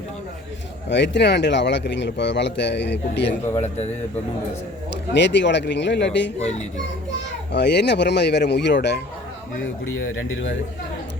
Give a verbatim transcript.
எத்தனை ஆண்டுகளா வளர்க்குறீங்களா இப்போ வளர்த்த இது குட்டி? இப்போ வளர்த்தது இப்போ மூணு வருஷம். நேத்திக்கு வளர்க்குறீங்களோ இல்லாட்டி? என்ன பெருமதி வேறு உயிரோட? இது இப்படி ரெண்டு இருபது.